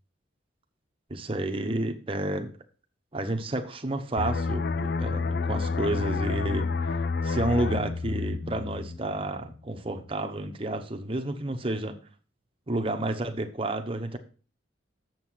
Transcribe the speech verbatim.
Isso aí é, a gente se acostuma fácil, é, com as coisas e se é um lugar que para nós está confortável, entre aspas, mesmo que não seja o lugar mais adequado, a gente